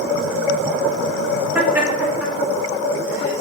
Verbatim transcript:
(no speech)